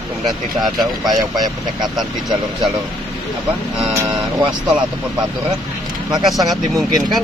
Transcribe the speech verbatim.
kemudian tidak ada upaya-upaya penyekatan di jalur-jalur apa uh, ruas tol ataupun pantura, maka sangat dimungkinkan